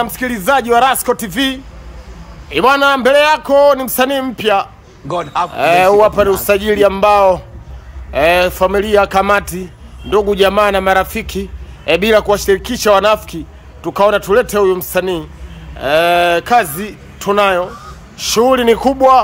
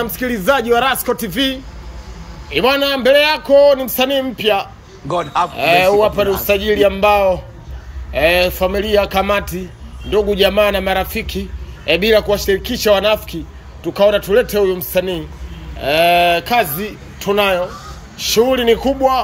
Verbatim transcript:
Msikilizaji wa Rasco T V, ibwana, mbele yako ni msanii mpya. God have mercy. Eh, hapa ni usajili ambao eh, familia, kamati, ndugu, jamaa na marafiki eh, bila kuwashirikisha wanafiki, tukaona tulete huyu msanii. Eh, kazi tunayo, shughuli ni kubwa.